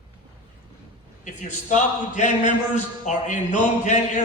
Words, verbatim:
If you're stopped with gang members or in known gang areas,